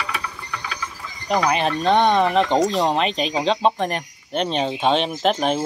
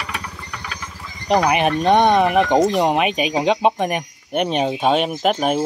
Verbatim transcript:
Cái ngoại hình nó nó cũ nhưng mà máy chạy còn rất bốc lên em. Để em nhờ thợ em test lại